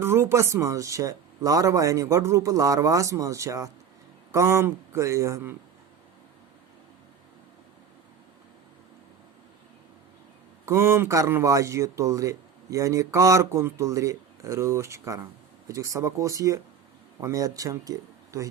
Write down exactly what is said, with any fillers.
रूपस मज लार्वा यानी गोड रूप लार्वास मज काम काम करन वाजि तुलरे यानी कारकुन तुलरे रच करान। अजुक सबक ओस ये उम्मीद छम कि